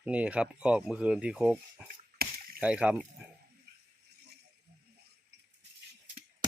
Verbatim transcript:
นี่ครับคอกเมื่อคืนที่โคกใช่ครับ